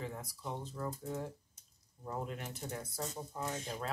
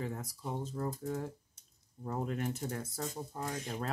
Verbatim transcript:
That's closed real good. Roll it into that circle part, that round